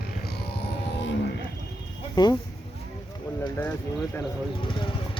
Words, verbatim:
ਹੂੰ ਉਹ ਲੰਡਾ ਸੀ ਉਹ ਤਿੰਨ ਸੌ ਦੀ